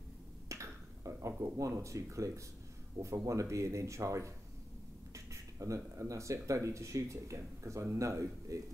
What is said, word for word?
I've got one or two clicks, or if I want to be an inch high, and, and that's it. I don't need to shoot it again because I know it